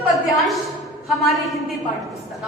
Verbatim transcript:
पद्यांश हमारे हिंदी पाठ्य पुस्तक